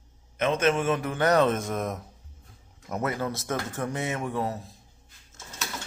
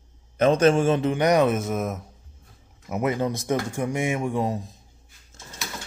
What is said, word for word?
The only thing we're gonna do now is uh, I'm waiting on the stuff to come in. We're gonna